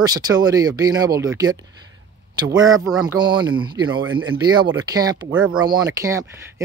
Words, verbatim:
versatility of being able to get to wherever I'm going, and you know, and, and be able to camp wherever I want to camp.